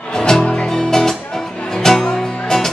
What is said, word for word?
(no speech)